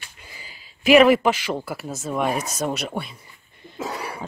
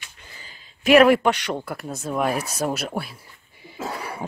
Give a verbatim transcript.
Первый пошел, как называется уже. Ой,